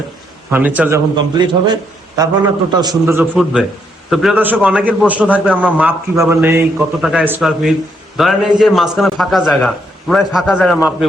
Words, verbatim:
Furniture যখন complete হবে তারপর না টোটাল সৌন্দর্য ফুটবে। তো প্রিয় দর্শক, অনেকের প্রশ্ন থাকবে আমরা মাপ কিভাবে নেই, কত টাকা স্কোয়ার ফিট। ধরেন এই যে মাঝখানে ফাঁকা জায়গা, আমরা ফাঁকা জায়গা মাপ নেব